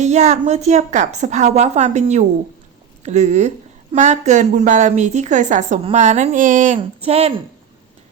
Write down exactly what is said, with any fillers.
ยากเมื่อเทียบกับสภาวะความเป็นอยู่หรือมากเกินบุญบารมีที่เคยสะสมมานั่นเองเช่น